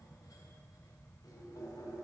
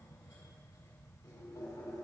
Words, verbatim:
(no speech)